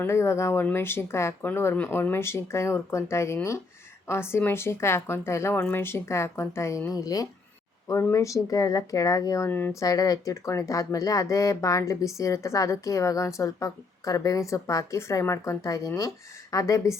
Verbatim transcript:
ಇವಾಗ ಒಣಮೆಣ್ಸಿನ್ಕಾಯಿ ಹಾಕ್ಕೊಂಡು ಒಣಮೆಣ್ಸಿನ್ಕಾಯಿ ಹುರ್ಕೊತಾ ಇದ್ದೀನಿ. ಹಸಿಮೆಣ್ಸಿನ್ಕಾಯಿ ಹಾಕ್ಕೊತಾ ಇಲ್ಲ, ಒಣಮೆಣ್ಸಿನ್ಕಾಯಿ ಹಾಕ್ಕೊತಾ ಇದ್ದೀನಿ. ಇಲ್ಲಿ ಒಣಮೆಣ್ಸಿನ್ಕಾಯಿ ಎಲ್ಲ ಕೆಳಗೆ ಒಂದು ಸೈಡಲ್ಲಿ ಎತ್ತಿಟ್ಕೊಂಡಿದ್ದಾದಮೇಲೆ ಅದೇ ಬಾಣಲಿ ಬಿಸಿ ಇರುತ್ತಲ್ಲ ಅದಕ್ಕೆ ಇವಾಗ ಒಂದು ಸ್ವಲ್ಪ ಕರಿಬೇವಿನ ಸೊಪ್ಪು ಹಾಕಿ ಫ್ರೈ ಮಾಡ್ಕೊತಾ ಇದ್ದೀನಿ. ಅದೇ ಬಿಸಿ